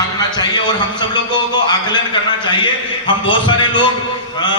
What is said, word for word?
चाहिए और हम सब लोगों को आकलन करना चाहिए। हम बहुत सारे लोग